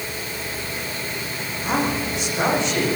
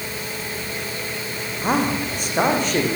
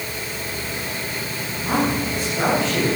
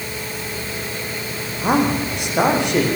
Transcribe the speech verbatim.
Ha, Starship.